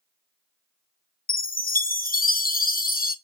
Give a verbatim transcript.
(no speech)